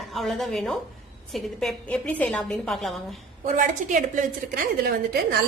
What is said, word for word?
அவ்வளவுதான் வேணும். சரி, இது எப்படி செய்யலாம் அப்படின்னு பாக்கலாம் வாங்க. ஒரு வடச்சட்டி அடுப்புல வச்சிருக்கிறேன். இதுல வந்துட்டு நல்ல